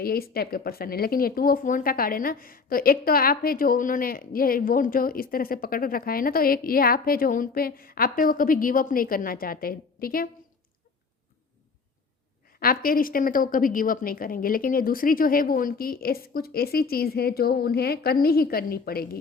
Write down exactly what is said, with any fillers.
ये इस टाइप के पर्सन है। लेकिन ये टू ऑफ वॉन्ड का कार्ड है ना, तो एक तो आप है जो उन्होंने ये वॉन्ड जो इस तरह से पकड़ कर रखा है ना, तो एक ये आप है जो उन पे आप पे वो कभी गिव अप नहीं करना चाहते, ठीक है। आपके रिश्ते में तो वो कभी गिव अप नहीं करेंगे, लेकिन ये दूसरी जो है वो उनकी ऐस, कुछ ऐसी चीज़ है जो उन्हें करनी ही करनी पड़ेगी।